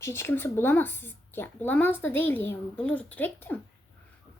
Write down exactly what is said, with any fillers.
Hiç kimse bulamaz siz. Yani bulamaz da değil yani. Bulur direkt de.